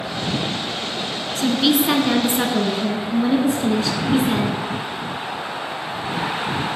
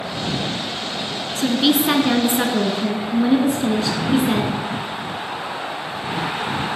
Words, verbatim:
So the beast sat down to supper with her, and when it was finished, he said,